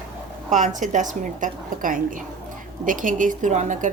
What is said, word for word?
पाँच से दस मिनट तक पकाएंगे। देखेंगे इस दौरान अगर